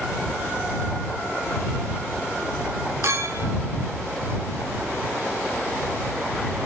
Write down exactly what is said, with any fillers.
(no speech)